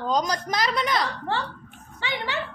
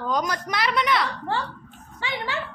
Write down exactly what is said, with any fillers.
ओ मत मार बना।